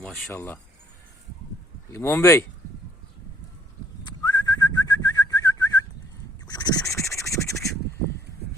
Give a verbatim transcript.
Maşallah. Limon Bey.